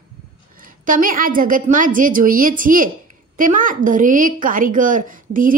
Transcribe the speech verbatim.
તમે આ જગતમાં જે જોઈએ છીએ તેમાં દરેક કારીગર ધીરે